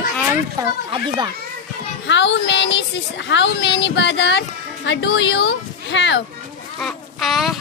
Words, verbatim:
and Adiba. How many how many brothers do you have? Uh, uh,